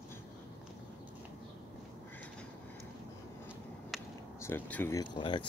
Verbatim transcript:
It's a two vehicle accident.